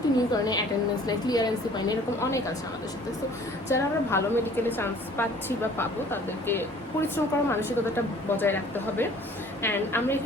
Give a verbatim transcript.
New কারণে attendance নাই, ক্লিয়ারেন্সই পাইনি, এরকম অনেক আছে আমাদের সাথে। সো যারা আমরা ভালো মেডিকেলে চান্স পাচ্ছি বা পাবো তাদেরকে পরিশ্রম করার মানসিকতাটা বজায় রাখতে হবে। অ্যান্ড আমরা